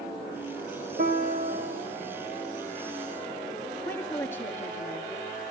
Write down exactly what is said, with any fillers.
Wait until I check that.